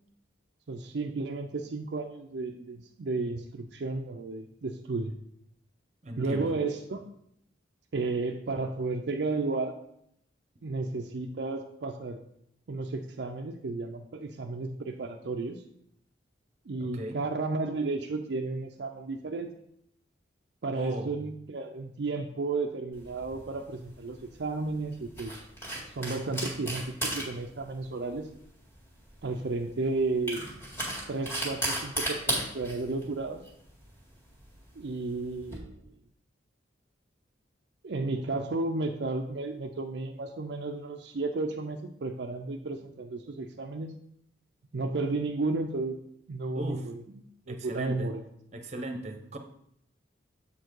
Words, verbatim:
Son simplemente cinco años de, de, de instrucción o de, de estudio. Entiendo. Luego de esto, eh, para poderte graduar, necesitas pasar unos exámenes que se llaman exámenes preparatorios. Y okay. cada rama del derecho tiene un examen diferente. Para oh. esto te dan un tiempo determinado para presentar los exámenes y que son bastante exigentes porque son exámenes orales al frente de tres, cuatro, cinco personas que van a ver los jurados. Y en mi caso me, me, me tomé más o menos unos siete, ocho meses preparando y presentando estos exámenes. No perdí ninguno, entonces no hubo Uf, ningún, excelente, excelente.